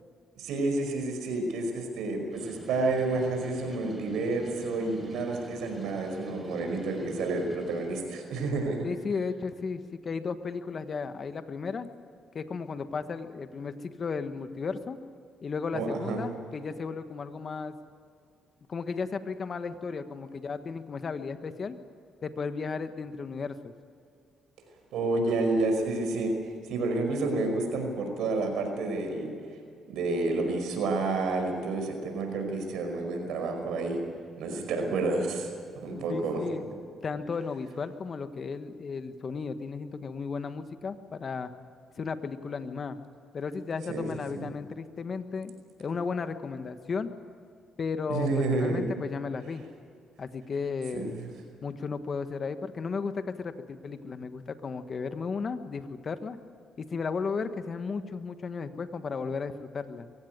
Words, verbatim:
Sí, sí, sí, sí, sí, que es este, pues Spider-Man hace su multiverso y nada más que es animada, es uno morenito el que sale de protagonista. Sí, sí, de hecho sí, sí que hay dos películas ya. Hay la primera, que es como cuando pasa el, el primer ciclo del multiverso, y luego la Como, ajá. segunda, que ya se vuelve como algo más, como que ya se aplica más a la historia, como que ya tienen como esa habilidad especial de poder viajar entre universos. Oh, ya, ya, ya, sí, sí, sí. Sí, por ejemplo, esos me gustan por toda la parte de, de lo visual y todo ese tema. Creo que hicieron muy buen trabajo ahí. No sé si te acuerdas un Sí, sí, poco. tanto en lo visual como en lo que es el, el sonido. Tiene, siento que muy buena música para ser una película animada. Pero si ya esa Sí, toma sí, la vida también sí. tristemente, es una buena recomendación, pero personalmente pues ya me la vi. Así que Sí. mucho no puedo hacer ahí porque no me gusta casi repetir películas. Me gusta como que verme una, disfrutarla. Y si me la vuelvo a ver, que sean muchos, muchos años después como para volver a disfrutarla.